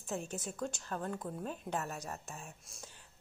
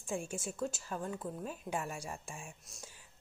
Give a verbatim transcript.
इस तरीके से कुछ हवन कुंड में डाला जाता है।